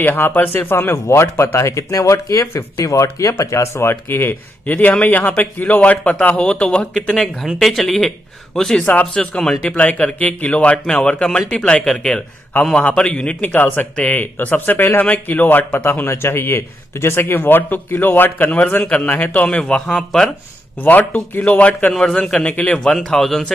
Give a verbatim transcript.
यहाँ पर सिर्फ हमें वाट पता है, कितने वाट की है, पचास वाट की है, पचास वाट की है। यदि हमें यहाँ पे किलोवाट पता हो तो वह कितने घंटे चली है, उस हिसाब से उसका मल्टीप्लाई करके किलोवाट में आवर का मल्टीप्लाई करके हम वहां पर यूनिट निकाल सकते हैं। तो सबसे पहले हमें किलोवाट पता होना चाहिए। तो जैसे कि वाट टू किलोवाट कन्वर्जन करना है तो हमें वहां पर वाट टू किलोवाट कन्वर्जन करने के लिए वन थाउजेंड से